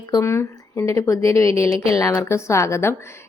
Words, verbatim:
ും എൻ്റെ ഒരു പുതിയൊരു വീഡിയോയിലേക്ക് എല്ലാവർക്കും സ്വാഗതം.